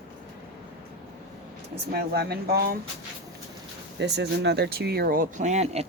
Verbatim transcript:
This is my lemon balm. This is another two-year-old plant. It